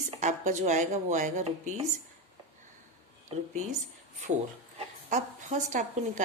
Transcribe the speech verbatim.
आपका जो आएगा वो आएगा रुपीज़ रुपीज़ फोर। अब फर्स्ट आपको निकाल